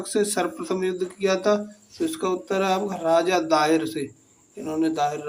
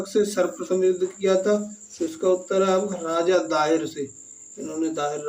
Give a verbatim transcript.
से सर्वप्रथम युद्ध किया था? तो इसका उत्तर है आपका राजा दाहिर से, इन्होंने दाहिर